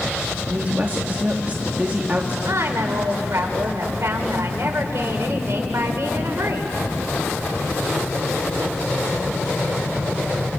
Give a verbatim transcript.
West Hills, busy outside. I'm an old traveler and have found that I never gain anything by being in a hurry.